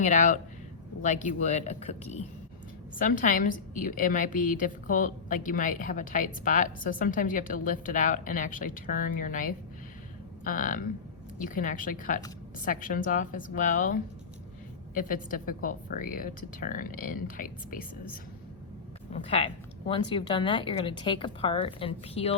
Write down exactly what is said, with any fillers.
it out like you would a cookie. Sometimes you, it might be difficult, like you might have a tight spot, so sometimes you have to lift it out and actually turn your knife. Um, you can actually cut sections off as well if it's difficult for you to turn in tight spaces. Okay, once you've done that, you're gonna take apart and peel